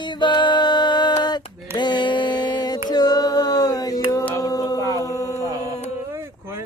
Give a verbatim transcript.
Happy birthday to you